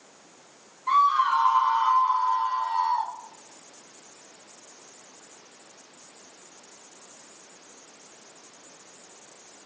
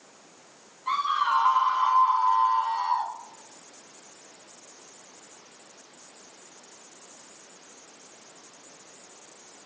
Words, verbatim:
(no speech)